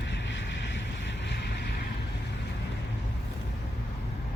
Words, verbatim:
(no speech)